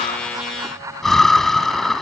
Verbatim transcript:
(no speech)